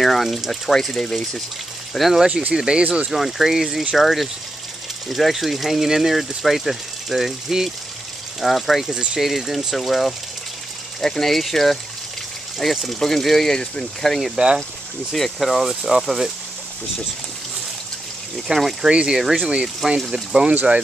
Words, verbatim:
here on a twice a day basis. But nonetheless, you can see the basil is going crazy. Chard is, is actually hanging in there despite the, the heat, uh, probably because it's shaded in so well. Echinacea, I got some bougainvillea. I've just been cutting it back. You can see I cut all this off of it. It's just, it kind of went crazy. Originally it planted the bonsai